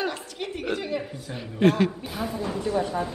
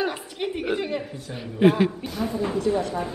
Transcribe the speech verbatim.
Lastik ini juga. Bisa. Nah, sering gitu Mas.